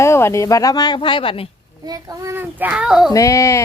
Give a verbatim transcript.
เออวันนี้บัดเรามากับไพ่บัดนี้เรียกก็มาน้ำเจ้าแน่